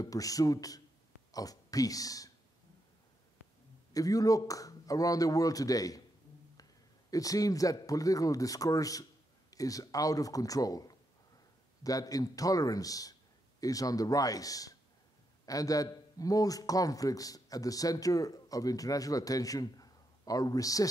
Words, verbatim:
the pursuit of peace. If you look around the world today, it seems that political discourse is out of control, that intolerance is on the rise, and that most conflicts at the center of international attention are resisted